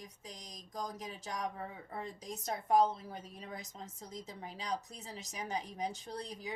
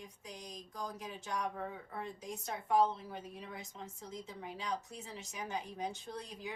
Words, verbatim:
if they go and get a job or, or they start following where the universe wants to lead them right now, please understand that eventually, if you're